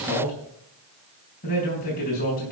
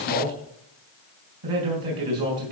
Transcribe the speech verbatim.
fault, but I don't think it is altogether